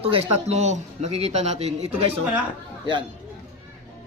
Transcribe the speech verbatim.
Ito guys, tatlo nakikita natin. Ito guys, oh. Yan.